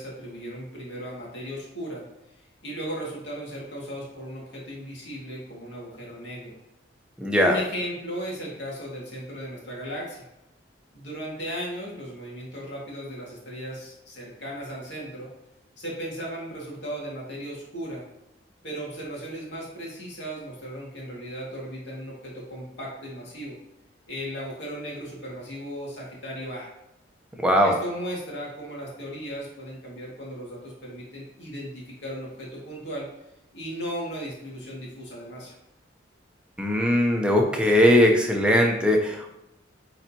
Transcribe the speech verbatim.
se atribuyeron primero a materia oscura y luego resultaron ser causados por un objeto invisible como un agujero negro. Yeah. Un ejemplo es el caso del centro de nuestra galaxia. Durante años, los movimientos rápidos de las estrellas cercanas al centro se pensaban resultado de materia oscura, pero observaciones más precisas mostraron que en realidad orbitan un objeto compacto y masivo, el agujero negro supermasivo Sagitario A. Wow. Esto muestra cómo las teorías pueden cambiar cuando los datos permiten identificar un objeto puntual y no una distribución difusa de masa. Mm, ok, excelente.